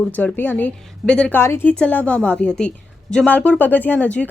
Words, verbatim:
ઝડપી અને બેદરકારીથી ચલાવવામાં આવી હતી. જમાલપુર પગથિયા નજીક